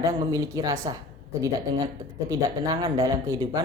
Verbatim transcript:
kadang memiliki rasa ketidaktenangan dalam kehidupan